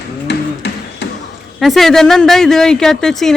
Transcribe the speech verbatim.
ഞാൻ സേതന്നെ എന്താ ഇത് കഴിക്കാത്ത ചീന